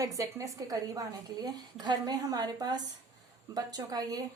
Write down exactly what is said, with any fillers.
exactness के करीब आने के लिए घर में हमारे पास बच्चों का ये